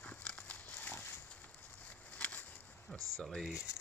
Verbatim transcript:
Oh, silly.